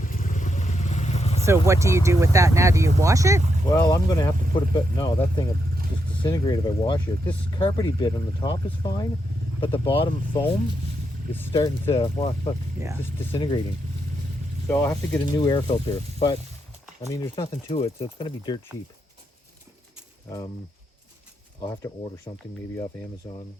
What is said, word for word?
So what do you do with that now? Do you wash it? Well, I'm going to have to put a bit. No, that thing will just disintegrate if I wash it. This carpety bit on the top is fine, but the bottom foam is starting to, well, look, yeah. just disintegrating. So I'll have to get a new air filter. But, I mean, there's nothing to it, so it's going to be dirt cheap. Um, I'll have to order something maybe off Amazon.